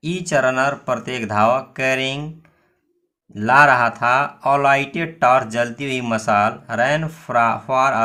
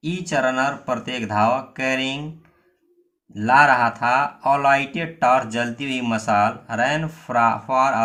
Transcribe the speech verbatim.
each runner प्रत्येक धावक carrying ला रहा था अ लाइटेड टॉर्च जलती हुई मशाल रैन फॉर